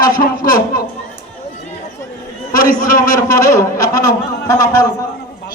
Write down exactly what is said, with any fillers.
অসংখ্য পরিশ্রমের পরেও এখনো ফলাফল